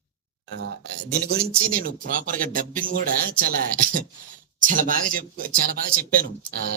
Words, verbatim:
ఆహ్, దీని గురించి నేను ప్రాపర్‌గా డబ్బింగ్ గూడా చాలా చాలా బాగా చెప్పుకొ చాలా బాగా చెప్పాను. ఆహ్